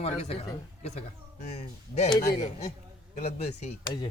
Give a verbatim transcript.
আমার গেছে গা গেছে গা দে না গেলাত বেশি এই যে